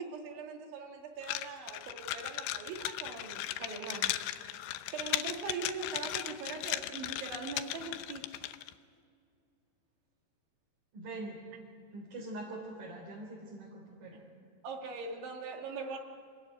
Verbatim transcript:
y posiblemente solamente esté la tortillera normalita con, con limón. Pero en otros países estaba como fuera que literalmente es así. Ven, que es una cotufera. Yo no sé qué es una cotufera. Ok, donde, donde guardan